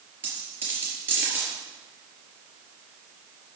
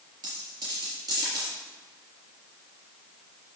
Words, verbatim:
(no speech)